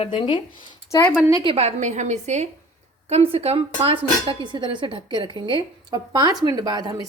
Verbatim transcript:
कर देंगे। चाय बनने के बाद में हम इसे कम से कम पाँच मिनट तक इसी तरह से ढक के रखेंगे और पाँच मिनट बाद हम